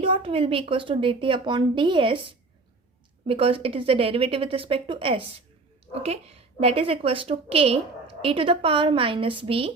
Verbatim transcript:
dot will be equals to dt upon ds because it is the derivative with respect to s. Okay, that is equals to k e to the power minus b